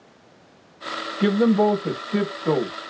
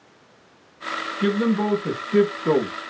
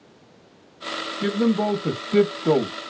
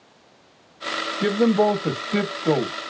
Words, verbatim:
Give them both a stiff dose.